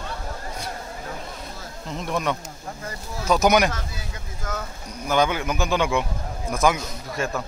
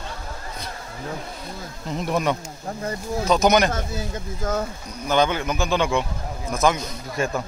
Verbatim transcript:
Hmm, di mana? Thọ thọ mana? Na Bible nonton tono ko. Na sang khetang.